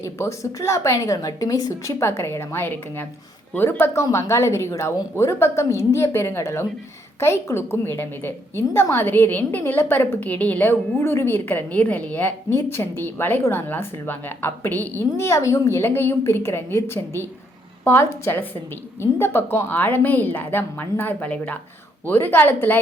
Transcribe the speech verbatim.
இப்போது சுற்றுலா பயணிகள் மட்டுமே சுற்றி பார்க்குற இடமா இருக்குங்க. ஒரு பக்கம் வங்காள விரிகுடாவும் ஒரு பக்கம் இந்திய பெருங்கடலும் கை குலுக்கும் இடம் இது. இந்த மாதிரி ரெண்டு நிலப்பரப்புக்கு இடையில ஊடுருவி இருக்கிற நீர்நிலையை நீர்ச்சந்தி வளைகுடான்லாம் சொல்லுவாங்க. அப்படி இந்தியாவையும் இலங்கையும் பிரிக்கிற நீர்ச்சந்தி பால் ஜலசந்தி. இந்த பக்கம் ஆழமே இல்லாத மன்னார் வளைகுடா. ஒரு காலத்துல